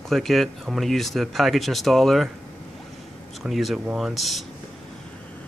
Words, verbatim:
Click it. I'm going to use the package installer. Just going to use it once.